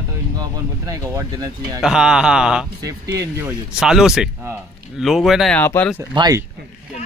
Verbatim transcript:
तो इनको अपन बोलते हैं अवार्ड देना चाहिए। हाँ हाँ, सेफ्टी इनकी वजह से सालों से। हाँ, लोग है ना यहाँ पर भाई